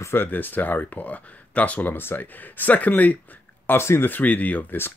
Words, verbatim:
prefer this to Harry Potter. That's what I'm going to say. Secondly, I've seen the three D of this.